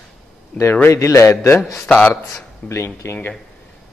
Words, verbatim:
The ready L E D starts blinking.